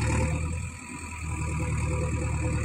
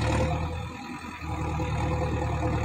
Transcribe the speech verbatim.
(no speech)